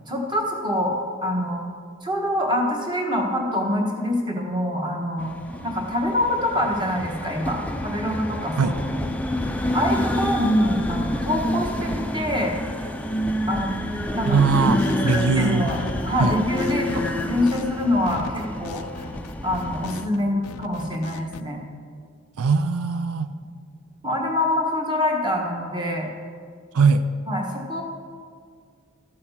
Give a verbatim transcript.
ちょっとずつこう、あの、ちょうど、あ、私が今パッと思いつきですけども、あの、なんか食べログとかあるじゃないですか、今。食べログとかはい。そういう。ああいうところに、あの、投稿してみて、あの、なんか、ああ、レビュー。はい、レビューで検証するのは結構、あの、おすすめかもしれないですね。ああれもあんまフードライターなので、あ。はい。はい、そこ